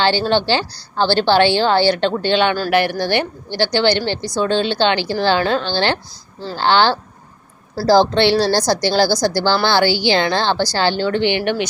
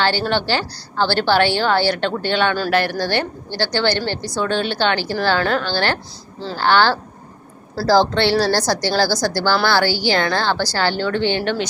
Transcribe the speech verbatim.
കാര്യങ്ങളൊക്കെ അവർ പറയും. ആ ഇരട്ട കുട്ടികളാണ് ഉണ്ടായിരുന്നത്. ഇതൊക്കെ വരും എപ്പിസോഡുകളിൽ കാണിക്കുന്നതാണ്. അങ്ങനെ ആ ഡോക്ടറിൽ നിന്ന് സത്യങ്ങളൊക്കെ സത്യഭാമ അറിയുകയാണ്. അപ്പോൾ ശാലിനിയോട് വീണ്ടും